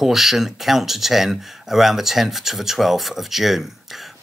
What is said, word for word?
portion count to ten around the tenth to the twelfth of June.